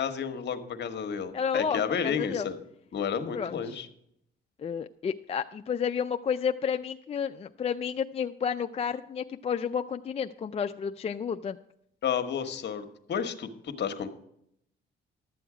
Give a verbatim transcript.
casa e íamos logo para a casa dele. Era é que à beirinha, isso não era muito Pronto. longe. Uh, e, ah, e depois havia uma coisa para mim que para mim eu tinha que pegar no carro, tinha que ir para o Jumbo ao Continente comprar os produtos sem glúten. Ah, boa sorte. Pois, tu, tu estás com